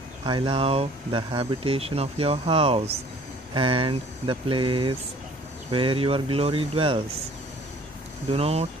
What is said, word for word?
I love the habitation of your house and the place where your glory dwells. Do not